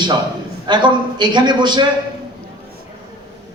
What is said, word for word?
এখন এখানে বসে